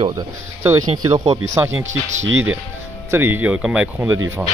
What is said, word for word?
有的这个星期的货比上星期齐一点，这里有一个卖空的地方。